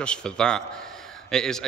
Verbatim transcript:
just for that. It is